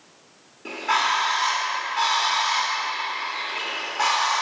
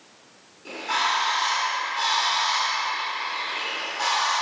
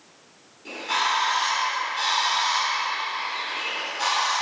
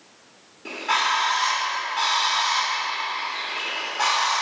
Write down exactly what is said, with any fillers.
(no speech)